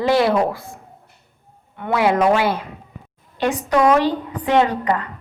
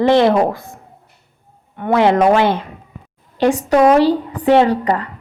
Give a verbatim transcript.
lejos, muy loin. Estoy cerca.